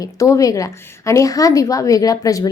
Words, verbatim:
तो वेगळा आणि हा दिवा वेगळा प्रज्वलित